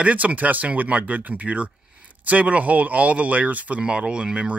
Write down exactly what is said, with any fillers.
I did some testing with my Good computer. It's able to hold all the layers for the model in memory.